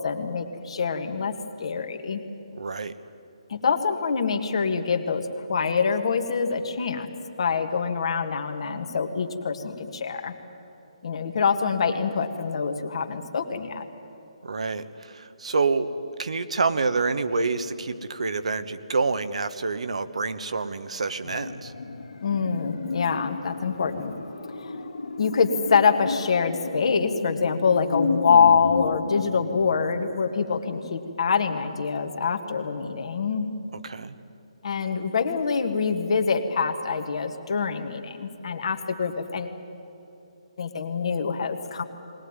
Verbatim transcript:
and make sharing less scary. Right. It's also important to make sure you give those quieter voices a chance by going around now and then so each person can share. You know, you could also invite input from those who haven't spoken yet. Right. So, can you tell me, are there any ways to keep the creative energy going after, you know, a brainstorming session ends? Mm, yeah, that's important. You could set up a shared space, for example, like a wall or digital board where people can keep adding ideas after the meeting. Okay. And regularly revisit past ideas during meetings and ask the group if any, anything new has come